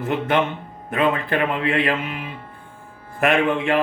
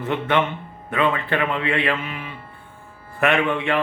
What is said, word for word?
சுத்தம் திரவமட்சரமவ்யயம் சர்வவ்யா